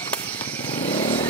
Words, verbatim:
(no speech)